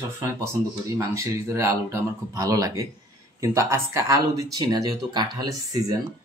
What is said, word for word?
সবসময় পছন্দ করি, মাংসের ভিতরে আলুটা আমার খুব ভালো লাগে, কিন্তু আজকে আলু দিচ্ছি না যেহেতু কাঁঠালের সিজন।